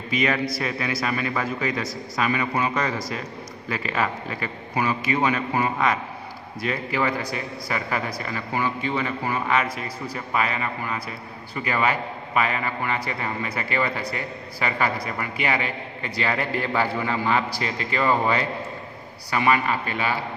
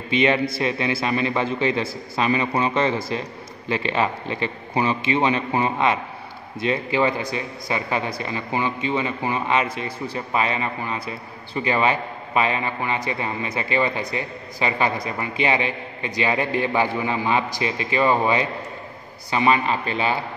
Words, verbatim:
P R છે તેની સામેની બાજુ કઈ થશે, સામેનો ખૂણો કયો થશે એટલે કે આ, એટલે કે ખૂણો ક્યુ અને ખૂણો આર જે કેવા થશે સરખા થશે. અને ખૂણો ક્યુ અને ખૂણો આર છે એ શું છે પાયાના ખૂણા છે. શું કહેવાય પાયાના ખૂણા છે તે હંમેશા કેવા થશે સરખા થશે. પણ ક્યારે કે જ્યારે બે બાજુના માપ છે તે કેવા હોય સમાન આપેલા